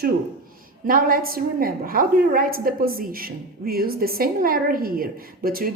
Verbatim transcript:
two. Now let's remember, how do you write the position? We use the same letter here, but we